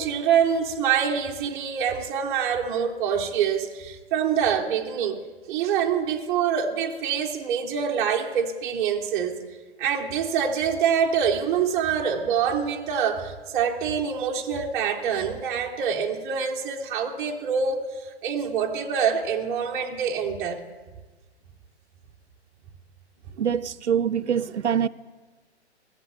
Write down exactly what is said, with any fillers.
Children smile easily and some are more cautious from the beginning, even before they face major life experiences. And this suggests that uh, humans are born with a certain emotional pattern that uh, influences how they grow in whatever environment they enter. That's true because when I